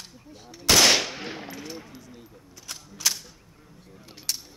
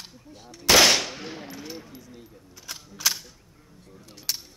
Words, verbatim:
यहाँ पे ये चीज़ नहीं करनी है।